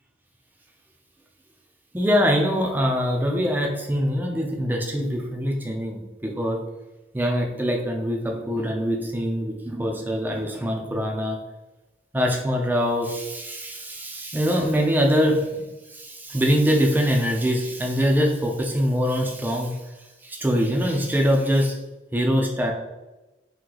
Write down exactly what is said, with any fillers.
Yeah, I know, uh, Ravi. I had seen, you know, this industry differently changing because young actors like Ranveer Kapoor, Ranveer Singh, Vicky Kaushal, Ayushmann Khurrana, Rajkumar Rao, you know, many other bring the different energies, and they are just focusing more on strong stories, you know, instead of just hero start.